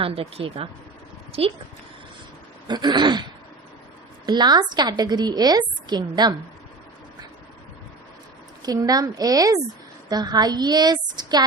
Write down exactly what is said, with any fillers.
ध्यान रखिएगा, ठीक। Last category is kingdom. Kingdom is the highest category